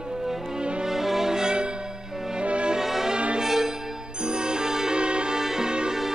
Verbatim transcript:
(no speech)